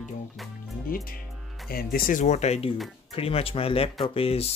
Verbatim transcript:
don't need it. And this is what I do. Pretty much my laptop is